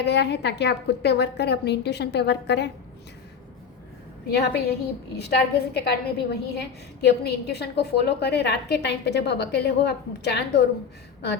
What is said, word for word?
गया है ताकि आप खुद पे वर्क करें, अपने इंट्यूशन पे वर्क करें। यहाँ पे यही स्टारगेजिंग के कार्ड में भी वही है कि अपनी इंट्यूशन को फॉलो करें। रात के टाइम पे जब आप अकेले हो, आप चांद और